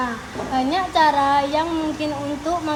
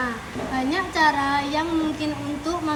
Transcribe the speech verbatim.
Banyak cara yang mungkin untuk